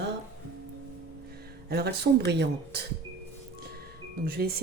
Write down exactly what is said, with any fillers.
Alors elles sont brillantes. Donc je vais essayer